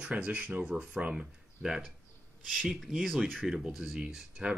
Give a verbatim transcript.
transition over from that cheap, easily treatable disease to having